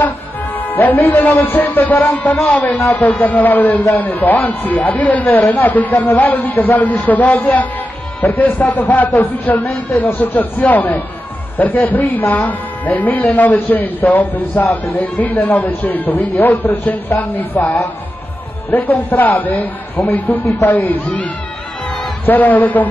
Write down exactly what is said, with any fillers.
Nel millenovecentoquarantanove è nato il Carnevale del Veneto, anzi, a dire il vero, è nato il Carnevale di Casale di Scodosia perché è stata fatta ufficialmente l'associazione, perché prima, nel millenovecento, pensate, nel millenovecento, quindi oltre cent'anni fa, le contrade, come in tutti i paesi, c'erano le contrade